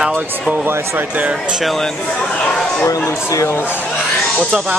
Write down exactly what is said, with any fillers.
Alex Bovice right there, chilling. We're in Lucille's. What's up, Alex?